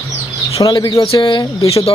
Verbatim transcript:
সোনালী বিক্রি হচ্ছে দুইশো দশ